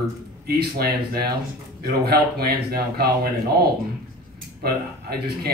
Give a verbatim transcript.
East Lansdowne. It'll help Lansdowne, Colwyn, and Alton, but I just can't